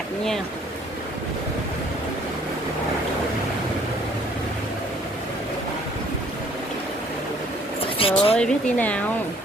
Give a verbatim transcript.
nha. Rồi biết đi nào.